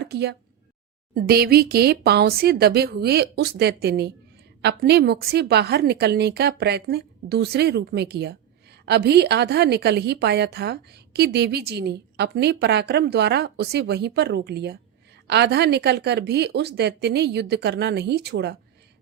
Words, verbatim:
किया। देवी के पांव से दबे हुए उस दैत्य ने अपने मुख से बाहर निकलने का प्रयत्न दूसरे रूप में किया। अभी आधा निकल ही पाया था कि देवी जी ने अपने पराक्रम द्वारा उसे वहीं पर रोक लिया। आधा निकलकर भी उस दैत्य ने युद्ध करना नहीं छोड़ा।